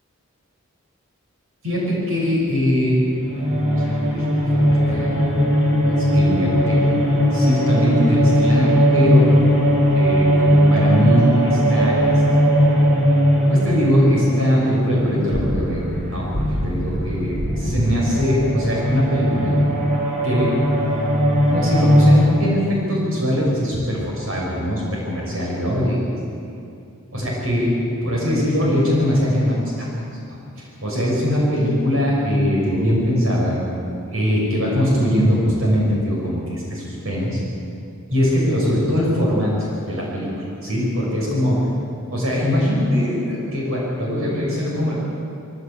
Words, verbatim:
Fíjate que, eh, mm, ¿cómo te digo? Es que lo que sí es totalmente interestelar, pero, eh, como para mí está, este, pues, te digo, esta película El proyecto Romeo de de Nolan, que te digo, eh, se me hace, o sea, una película que, ¿cómo decirlo? O sea, no tiene efectos visuales así superforzados, ¿no? Supercomerciales de, oye, este, o sea, que, por así decirlo, le echan demasiadas ganas a los cambios, ¿no? O sea, es una película, eh, digo, bien pensada, eh, que va construyendo justamente, te digo, como que este suspense. Y es que, te digo, sobre todo el formato de la película, ¿sí? Porque es como, o sea, imagínate que, bueno, lo voy a ser como